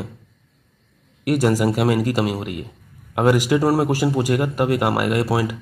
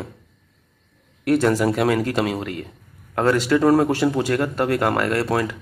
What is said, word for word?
ये जनसंख्या में इनकी कमी हो रही है। अगर स्टेटमेंट में क्वेश्चन पूछेगा तब ये काम आएगा ये पॉइंट।